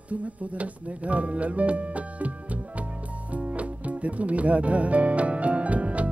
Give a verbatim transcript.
Tú me podrás negar la luz de tu mirada,